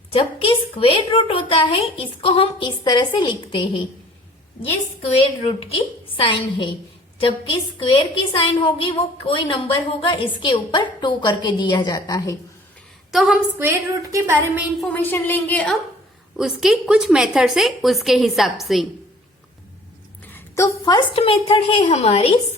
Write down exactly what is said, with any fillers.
जबकि square root होता है इसको हम इस तरह से लिखते हैं, ये स्क्वायर रूट की साइन है। जबकि स्क्वायर की साइन होगी वो कोई नंबर होगा इसके ऊपर टू करके दिया जाता है। तो हम स्क्वायर रूट के बारे में इंफॉर्मेशन लेंगे अब उसके कुछ मेथड से, उसके हिसाब से। तो फर्स्ट मेथड है हमारी